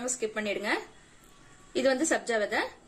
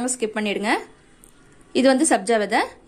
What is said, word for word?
Skip பண்ணிடுங்க. இது வந்து சப்ஜா விதை.